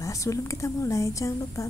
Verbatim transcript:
Nah, sebelum kita mulai, jangan lupa